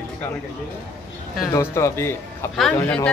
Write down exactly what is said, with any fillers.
खाना खाइए। तो दोस्तों अभी